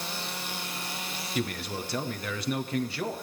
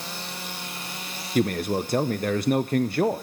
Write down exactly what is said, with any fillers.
You may as well tell me there is no King George.